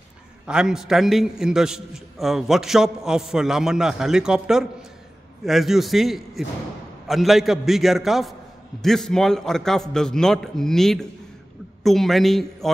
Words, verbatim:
I'm standing in the uh, workshop of uh, Lamanna helicopter. As you see, it, unlike a big aircraft, this small aircraft does not need too many or